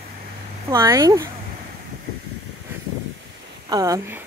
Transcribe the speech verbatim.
flying. Um,